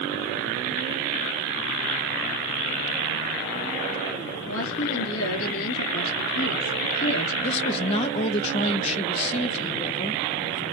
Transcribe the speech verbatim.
Western India are the names of Western kings. This was not all the triumph she received, however.